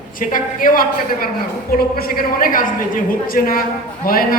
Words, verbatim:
সেটা কেউ আটকাতে পারবে না। উপলক্ষ সেখানে অনেক আসবে যে হচ্ছে না, হয় না।